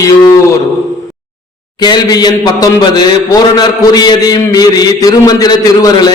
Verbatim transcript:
கூறியூர். கேள்வி எண் பத்தொன்பது. பூரணர் கூறியதையும் மீறி திருமந்திர திருவருளை